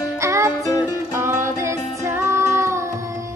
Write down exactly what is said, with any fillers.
After all this time.